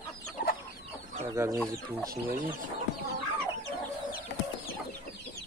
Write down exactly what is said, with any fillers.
Agar ngezi pinching lagi.